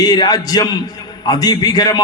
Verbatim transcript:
ഈ രാജ്യം അതിഭീകരമായി